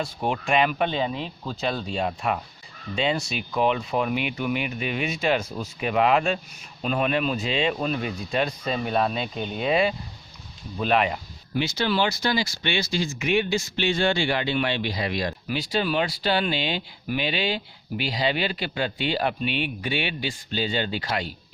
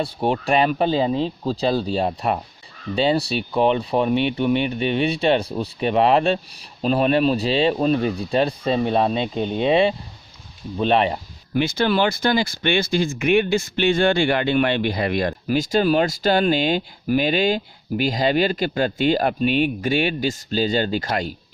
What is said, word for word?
को ट्रैम्पल यानी कुचल दिया था। Then she called for me to meet the visitors, उसके बाद उन्होंने मुझे उन विजिटर्स से मिलाने के लिए बुलाया। Mister मर्स्टन expressed his great displeasure regarding my behaviour, mister मर्स्टन ने मेरे बिहेवियर के प्रति अपनी ग्रेट डिस्प्लेजर दिखाई।